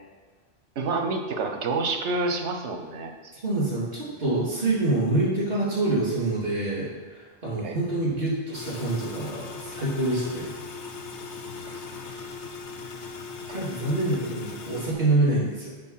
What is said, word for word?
旨味っていうか、なんか凝縮しますもんね。そうなんですよ。ちょっと水分を抜いてから調理をするので、あの、本当にギュッとした感じが最高でして、ただ残念なことにお酒飲めないんですよ。